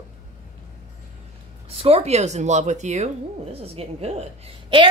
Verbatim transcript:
Scorpio's in love with you. Ooh, this is getting good. Aries